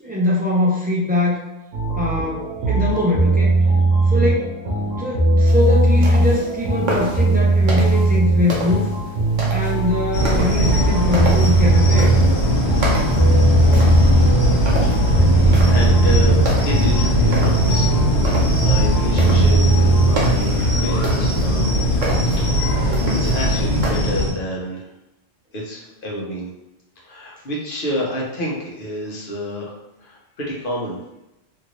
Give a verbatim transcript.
in the form of feedback uh, in the moment. Okay, so like the, so the key is to just keep on trusting that eventually things will improve and the relationship will get better. And uh, they didn't promise. My relationship with mommy is um, it's actually better than it's ever been, which uh, I think is uh, pretty common.